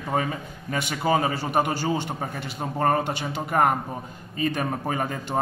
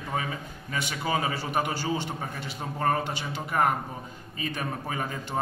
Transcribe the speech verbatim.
poi nel secondo il risultato giusto perché c'è stata un po' una lotta a centrocampo, idem poi l'ha detto